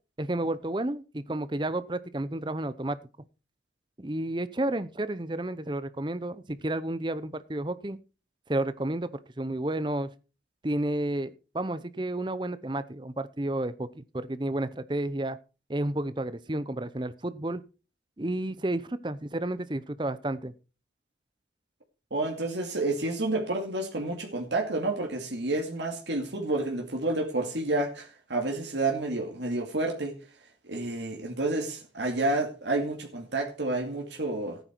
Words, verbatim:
es que me he vuelto bueno y como que ya hago prácticamente un trabajo en automático. Y es chévere, chévere, sinceramente, se lo recomiendo. Si quiere algún día ver un partido de hockey, se lo recomiendo porque son muy buenos. Tiene, vamos a decir que una buena temática, un partido de hockey, porque tiene buena estrategia, es un poquito agresivo en comparación al fútbol y se disfruta, sinceramente se disfruta bastante. O entonces, eh, si es un deporte, entonces con mucho contacto, ¿no? Porque si es más que el fútbol, el de fútbol de por sí ya a veces se da medio, medio fuerte. Eh, entonces, allá hay mucho contacto, hay mucho.